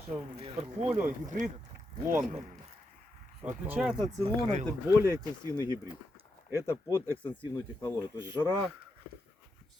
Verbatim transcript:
Портфолио гибрид Лондон. Отличается от Цейлона, это более экстенсивный гибрид. Это под экстенсивную технологию. То есть жара,